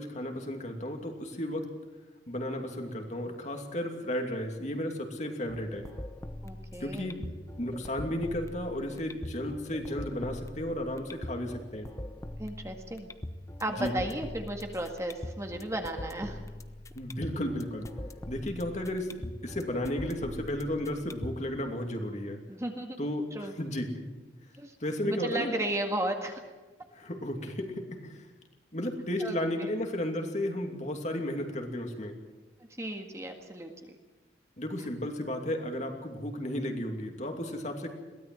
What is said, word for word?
खाना पसंद करता हूँ, तो उसी वक़्त बनाना पसंद करता हूँ और ख़ासकर फ्राइड राइस, ये मेरा सबसे फ़ेवरेट है। ओके। क्योंकि नुकसान भी नहीं करता और इसे जल्द से जल्द बना सकते हैं और आराम से खा भी सकते हैं। इंटरेस्टिंग। आप जी, बताइए फिर मुझे प्रोसेस, मुझे भी बनाना है। बिल्कुल, बिल्कुल। देखिए क्या होता है, अगर इस इसे बनाने के लिए सबसे पहले तो अंदर से भूख लगना बहुत ज़रूरी है। तो ट्रू। जी, तो ऐसे में क्या मुझे होता है लग रही है बहुत। ओके। मतलब टेस्ट लाने के ओके। लिए ना फिर अंदर से हम बहुत सारी मेहनत करते हैं उसमें। जी, जी, एब्सोल्युटली। देखो सिंपल सी बात है, अगर आपको भूख नहीं लगी होगी तो आप उस हिसाब से